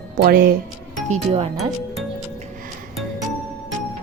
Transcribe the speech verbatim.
পরে ভিডিও আনার।